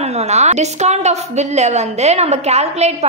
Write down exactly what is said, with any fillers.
discount of பில்லை வந்து நம்ம கால்குலேட்